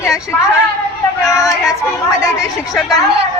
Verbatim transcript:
या शिक्षक या स्कूलमध्ये जे शिक्षकांनी